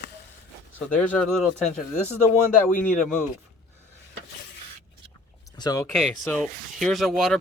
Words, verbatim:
So there's our little tensioner. This is the one that we need to move. So, okay, so here's a water